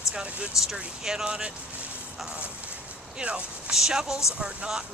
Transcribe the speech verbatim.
It's got a good sturdy head on it. Uh, you know, shovels are not